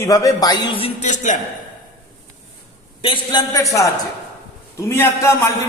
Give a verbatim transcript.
কিভাবে by using test lamp test ল্যাম্পের সাহায্যে তুমি একটা মাল্টি